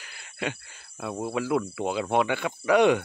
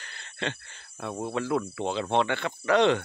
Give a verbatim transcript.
เออวันรุ่นตัวกันพอนะครับเด้อ